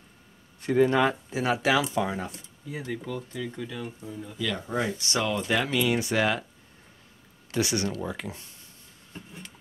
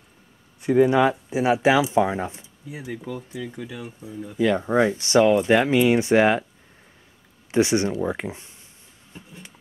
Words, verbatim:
See, they're not they're not down far enough. Yeah, they both didn't go down far enough. Yeah, right. So that means that this isn't working.